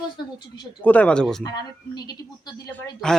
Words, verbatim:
কোথায় বাজে প্রশ্ন? আর আমি নেগেটিভ উত্তর দিলে পরে